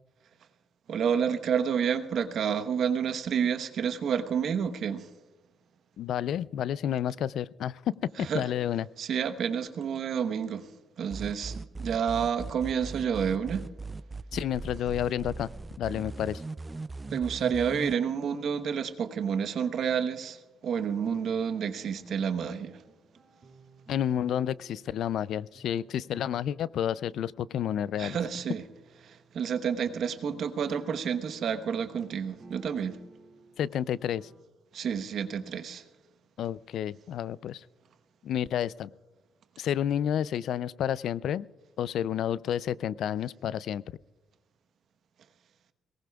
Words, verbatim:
Hola, hola Ricardo, bien, por acá jugando unas trivias. ¿Quieres jugar conmigo o qué? Vale, vale, si no hay más que hacer. Ah, dale de una. Sí, apenas como de domingo. Entonces, ya comienzo yo de una. Sí, mientras yo voy abriendo acá. Dale, me parece. ¿Te gustaría vivir en un mundo donde los Pokémones son reales o en un mundo donde existe la magia? En un mundo donde existe la magia. Si existe la magia, puedo hacer los Pokémones reales. Sí, el setenta y tres punto cuatro por ciento está de acuerdo contigo. Yo también. Setenta y tres. Sí, setenta y tres. Ok, a ver pues. Mira esta. ¿Ser un niño de seis años para siempre o ser un adulto de setenta años para siempre?